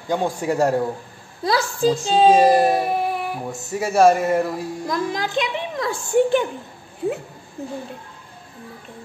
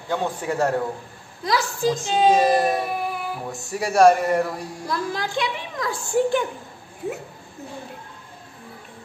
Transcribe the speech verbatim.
क्या मौसी के जा रहे हो? मौसी के मौसी के जा रहे हैं रोही। मम्मा के भी मौसी के भी।